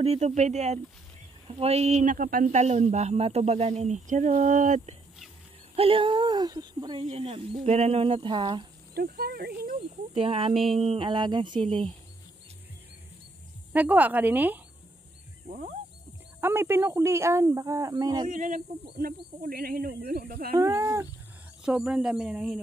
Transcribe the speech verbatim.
Dito pwede at ako'y nakapantalon ba? Matubagan ini. Charot! Hala! Pero nunot ha. Ito yung aming alagang sili. Nagkuha ka din eh? What? Ah, may pinuklian. Baka may... Oh, yun na nagpupukuli na hinog. Ah, sobrang dami na ng hinog.